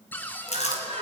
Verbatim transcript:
(no speech)